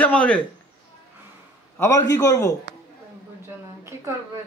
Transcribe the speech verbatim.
আমাকে আবার কি করব? কি করবে?